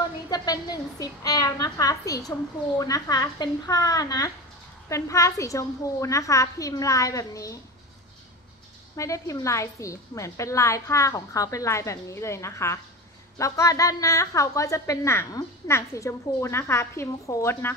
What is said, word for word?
ตัวนี้จะเป็นหนึ่งซิป แอล นะคะสีชมพูนะคะเป็นผ้านะเป็นผ้าสีชมพูนะคะพิมพ์ลายแบบนี้ไม่ได้พิมพ์ลายสีเหมือนเป็นลายผ้าของเขาเป็นลายแบบนี้เลยนะคะแล้วก็ด้านหน้าเขาก็จะเป็นหนังหนังสีชมพูนะคะพิมพ์โค้ดนะคะ